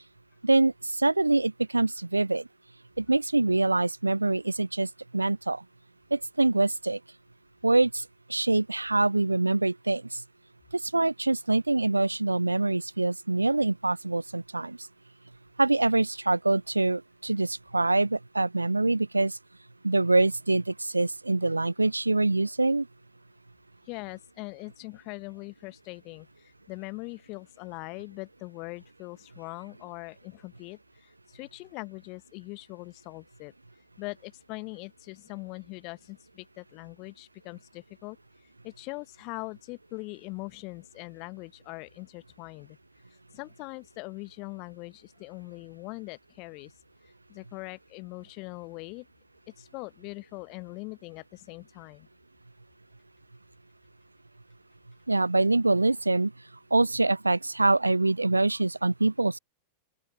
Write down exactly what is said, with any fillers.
Then suddenly it becomes vivid. It makes me realize memory isn't just mental, it's linguistic. Words shape how we remember things. That's why translating emotional memories feels nearly impossible sometimes. Have you ever struggled to, to describe a memory because the words didn't exist in the language you were using? Yes, and it's incredibly frustrating. The memory feels alive, but the word feels wrong or incomplete. Switching languages usually solves it, but explaining it to someone who doesn't speak that language becomes difficult. It shows how deeply emotions and language are intertwined. Sometimes the original language is the only one that carries the correct emotional weight. It's both beautiful and limiting at the same time. Yeah, bilingualism also affects how I read emotions on people's.